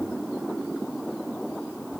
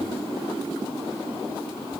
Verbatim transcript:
(no speech)